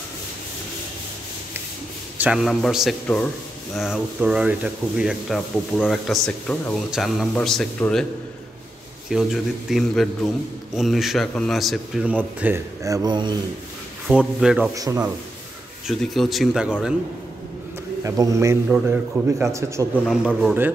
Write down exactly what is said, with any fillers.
চার number sector উত্তরার এটা খুবই একটা পপুলার একটা সেক্টর এবং চার নাম্বার সেক্টরে কেউ যদি তিন বেডরুম উনিশশো একান্ন সেফটির মধ্যে এবং ফোর্থ বেড অপশনাল যদি কেউ চিন্তা করেন এবং মেন রোডের খুবই কাছে চোদ্দো নাম্বার রোডে